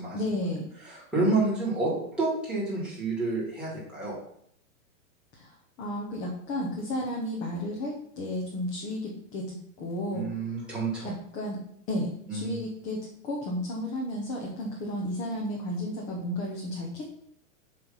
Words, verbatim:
많습니다. 네. 그러면은 좀 어떻게 좀 주의를 해야 될까요? 아 그 약간 그 사람이 말을 할 때 좀 주의 깊게 듣고 음 경청. 약간 예. 주의 음. 깊게 듣고 경청을 하면서 약간 그런 이 사람의 관심사가 뭔가를 좀 잘